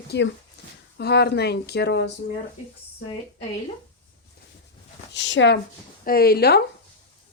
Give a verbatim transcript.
Такий гарненький розмір ікс ель. Ще Еля.